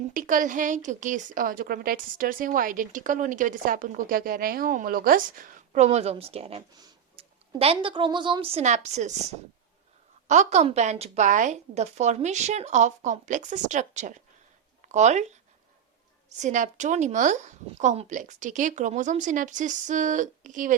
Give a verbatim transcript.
Identical हैं, क्योंकि जो क्रोमेटाइड सिस्टर्स हैं वो आइडेंटिकल होने की वजह से आप उनको क्या कह रहे हैं, होमोलोगस क्रोमोसोम्स कह रहे हैं. Then the chromosome synapses accompanied by the formation of complex structure called synaptonymal complex. ठीक है, क्रोमोसोम सिनेप्सिस की